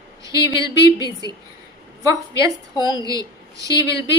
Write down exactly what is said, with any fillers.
He will be busy. वह व्यस्त होंगी. She will be